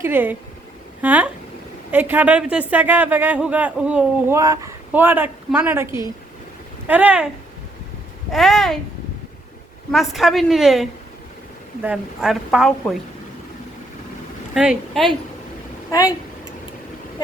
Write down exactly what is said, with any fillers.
কিরে হ্যাঁ এই খাটের ভিতরে জায়গায় বেগায় হুগা হওয়া হওয়াটা মানেটা কি আরে এই মাছ খাবি নি রে দেন আর পাও কই এই এই এই